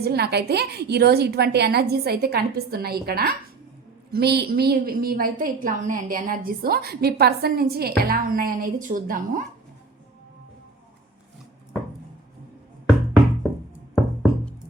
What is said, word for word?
నాకైతే ఈరోజు ఇటువంటి ఎనర్జీస్ అయితే కనిపిస్తున్నాయి ఇక్కడ. మీ మీ మీవైతే ఇట్లా ఉన్నాయండి ఎనర్జీస్. మీ పర్సన్ నుంచి ఎలా ఉన్నాయి అనేది చూద్దాము.